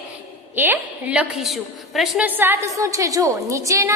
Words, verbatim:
એ લખીશું. પ્રશ્ન સાત શું છે? જો નીચેના